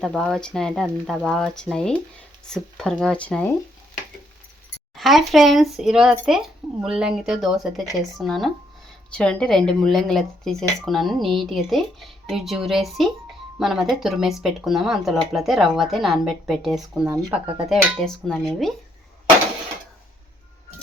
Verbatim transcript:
ఎంత బాగా వచ్చినాయి అంటే అంత బాగా వచ్చినాయి, సూపర్గా వచ్చినాయి. హాయ్ ఫ్రెండ్స్, ఈరోజు అయితే ముల్లంగితో దోశ అయితే చేస్తున్నాను. చూడండి, రెండు ముల్లంగిలు అయితే తీసేసుకున్నాను. నీట్గా అయితే ఇవి జూరేసి మనమైతే తురిమేసి పెట్టుకుందాము. అంత లోపల అయితే రవ్వ అయితే నానబెట్టి పెట్టేసుకుందాము, పక్కకైతే పెట్టేసుకుందాము. ఇవి